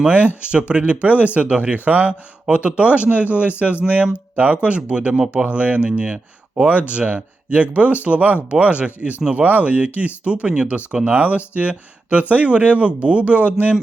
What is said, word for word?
Ми, що приліпилися до гріха, ототожнилися з ним, також будемо поглинені. Отже, якби в словах Божих існували якісь ступені досконалості, то цей уривок був би одним